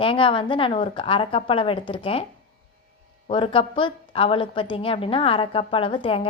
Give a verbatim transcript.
தேங்காய் வந்து நான் ஒரு அரை கப் அளவு எடுத்திருக்கேன். ஒரு கப்பு அவளுக்கு பார்த்திங்க அப்படின்னா அரை கப் அளவு தேங்காய்